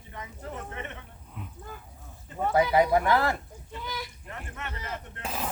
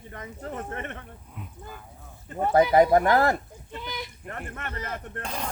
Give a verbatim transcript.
ไปไกลปานนั้น